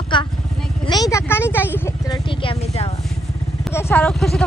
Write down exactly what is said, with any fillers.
धक्का नहीं, धक्का नहीं चाहिए। चलो ठीक है, हमें जाओ। शाहरुख खुशी